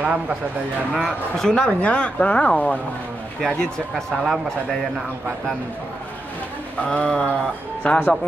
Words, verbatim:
Salam kasadayana kusuna nya naon diajit salam kasadayana angkatan eh uh, saha sok